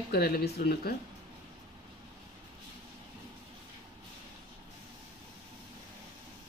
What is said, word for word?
करायला विसरू नका.